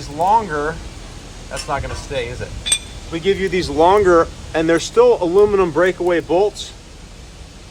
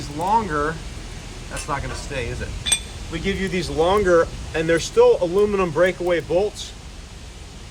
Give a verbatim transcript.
longer, that's not going to stay, is it? We give you these longer, and they're still aluminum breakaway bolts,